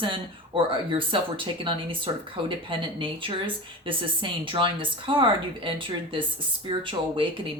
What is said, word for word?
or yourself were taking on any sort of codependent natures. This is saying, drawing this card, you've entered this spiritual awakening